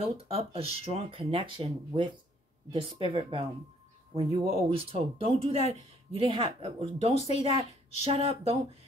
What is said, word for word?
built up a strong connection with the spirit realm. When you were always told, don't do that. You didn't have, don't say that. Shut up. Don't.